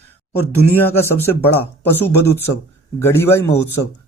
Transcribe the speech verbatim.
और दुनिया का सबसे बड़ा पशु वध उत्सव गढ़ीबाई महोत्सव